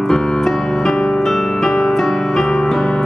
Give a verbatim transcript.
(no speech)